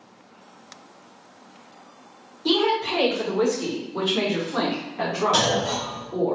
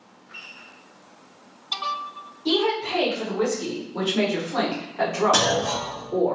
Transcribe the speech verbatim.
He had paid for the whiskey, which Major Flink had drugged, or